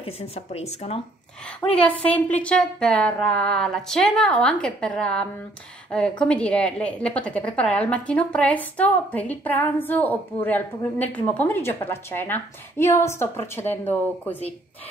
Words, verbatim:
che si insaporiscono. Un'idea semplice per uh, la cena o anche per, um, eh, come dire, le, le potete preparare al mattino presto per il pranzo oppure al, nel primo pomeriggio per la cena. Io sto procedendo così.